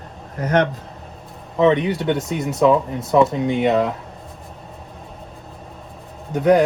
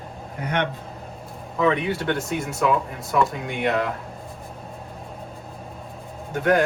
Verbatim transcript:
I have already used a bit of seasoned salt in salting the uh, the veg.